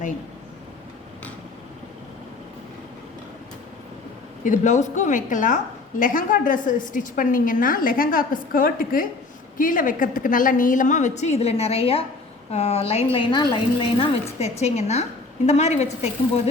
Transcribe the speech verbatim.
இது ப்ளவுஸ்க்கும் வைக்கலாம். Lehenga dress stitch பண்ணிங்கன்னா லெஹங்காக்கு ஸ்கர்ட்டுக்கு கீழே வைக்கிறதுக்கு நல்லா நீளமாக வச்சு இதில் நிறையா லைன் லைனாக லைன் லைனாக வச்சு தைச்சிங்கன்னா இந்த மாதிரி வச்சு தைக்கும்போது